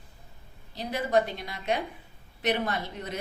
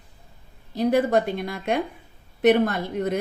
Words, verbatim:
இந்த இது பாத்தீங்கன்னாக்க பெருமாள் இவரு